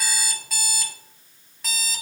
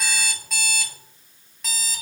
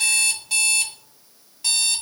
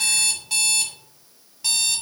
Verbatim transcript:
(no speech)